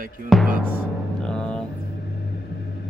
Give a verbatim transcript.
Like you in the bus. Uh,